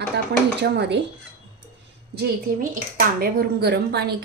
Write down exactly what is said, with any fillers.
आता आपण ह्याच्यामध्ये जे इथे मी एक तांब्या भरून गरम पाणी